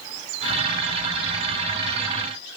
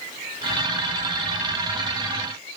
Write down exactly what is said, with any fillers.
(no speech)